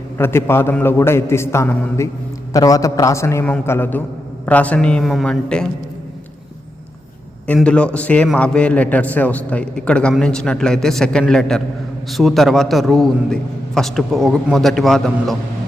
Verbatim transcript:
ప్రతి పాదంలో కూడా యతి స్థానం ఉంది. తర్వాత ప్రాస నియమం కలదు. ప్రాస నియమం అంటే ఇందులో సేమ్ అవే లెటర్సే వస్తాయి. ఇక్కడ గమనించినట్లయితే సెకండ్ లెటర్ సు తర్వాత రు ఉంది ఫస్ట్ మొదటి పాదంలో.